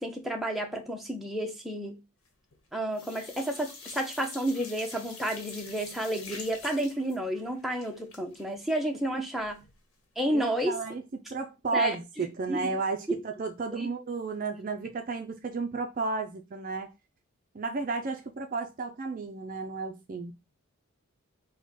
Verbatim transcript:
tem que trabalhar para conseguir esse, uh, como é que, essa satisfação de viver, essa vontade de viver, essa alegria, tá dentro de nós, não tá em outro canto, né? Se a gente não achar em nós... Esse propósito, né? né? Eu acho que tá to, todo mundo na, na vida tá em busca de um propósito, né? Na verdade, eu acho que o propósito é o caminho, né? Não é o fim.